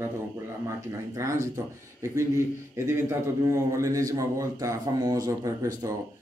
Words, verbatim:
con la macchina in transito e quindi è diventato di nuovo l'ennesima volta famoso per questo